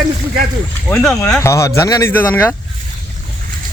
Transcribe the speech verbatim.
হ্যাঁ হ্যাঁ জানগা নিচ দে জানগা